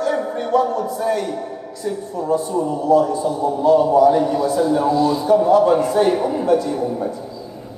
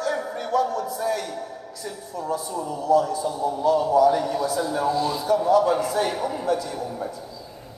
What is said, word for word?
everyone would say, except for Rasulullah sallallahu alayhi wa sallam, who would come up and say, Ummati, Ummati.